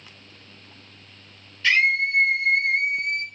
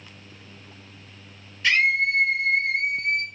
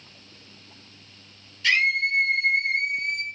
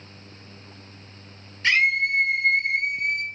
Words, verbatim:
(no speech)